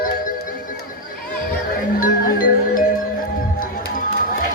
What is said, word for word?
(no speech)